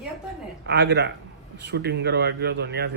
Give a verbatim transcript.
Agra shooting કરવા ગયો હતો ત્યાંથી